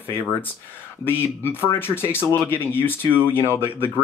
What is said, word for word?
favorites. The furniture takes a little getting used to, you know, the, the